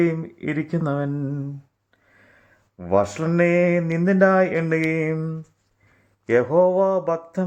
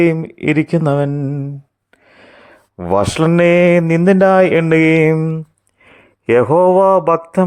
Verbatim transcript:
ഇരിക്കുന്നവൻ വഷളനെ നിന്ദനായി എണ്ണുകയും യഹോവ ഭക്തൻ